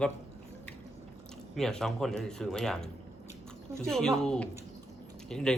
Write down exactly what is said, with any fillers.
ก็เมียสองคนเดี๋ยวจะซื้อมาอย่างชิวๆเด็ก